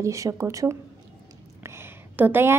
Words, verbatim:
શકો છો। તો તૈયાર